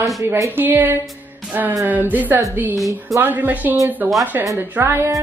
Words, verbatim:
Laundry right here. Um, these are the laundry machines, the washer and the dryer.